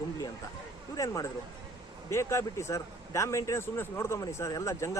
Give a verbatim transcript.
ಗುಂಬ್ಲಿ ಅಂತ. ಇವ್ರೇನು ಮಾಡಿದ್ರು, ಬೇಕಾಬಿಟ್ಟು ಸರ್ ಡ್ಯಾಮ್ ಮೇಂಟೆನೆನ್ಸ್ ಸುಮ್ಮನೆ ನೋಡ್ಕೊಂಬನ್ನಿ ಸರ್, ಎಲ್ಲ ಜಂಗ